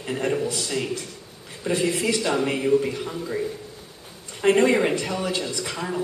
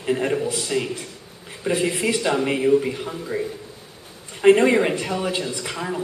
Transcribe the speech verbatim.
an edible saint. But if you feast on me, you will be hungry. I know your intelligence, carnal